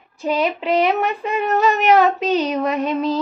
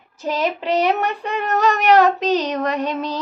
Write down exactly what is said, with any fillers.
છે પ્રેમ સર્વવ્યાપી વહેમી